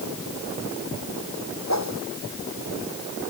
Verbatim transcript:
(no speech)